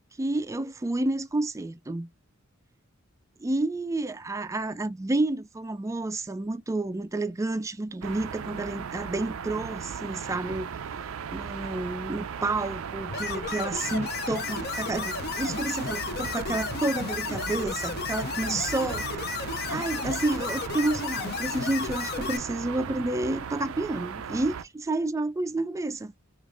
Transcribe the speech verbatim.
que eu fui nesse concerto. E a a a vendo foi uma moça muito muito elegante, muito bonita quando ela en adentrou, assim, sabe, no no palco, que que ela sentou com aquela isso que você falou, com aquela toda a delicadeza, que ela começou ai, assim, eu eu fiquei emocionada, eu falei assim: "Gente, eu acho que eu preciso aprender tocar piano", e saí já com isso na cabeça.